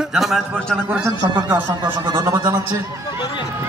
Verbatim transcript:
যারা ম্যাচ পরিচালনা করেছেন সকলকে অসংখ্য অসংখ্য ধন্যবাদ জানাচ্ছি।